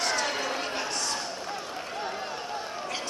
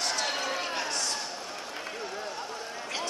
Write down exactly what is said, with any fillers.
Rivas.